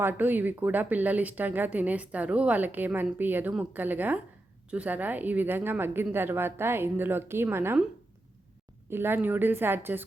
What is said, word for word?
పాటు ఇవి కూడా పిల్లలు ఇష్టంగా తినేస్తారు, వాళ్ళకి ఏమనిపించదు ముక్కలుగా. చూసారా, ఈ విధంగా మగ్గిన తర్వాత ఇందులోకి మనం ఇలా న్యూడిల్స్ యాడ్ చేసుకుంటాం.